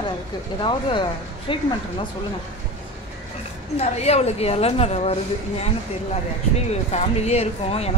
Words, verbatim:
இருக்குது. ஏதாவது ட்ரீட்மெண்ட் இருந்தால் சொல்லுங்கள். நிறைய அவளுக்கு இளநரை வருது, ஏன்னு தெரியல. அது ஆக்சுவலி ஃபேமிலியே இருக்கும். எனக்கு